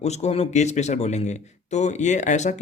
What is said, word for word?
उसको हम लोग गेज प्रेशर बोलेंगे। तो ये ऐसा